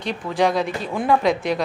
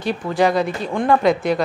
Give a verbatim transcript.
की పూజా గదికి ఉన్న ప్రత్యేకత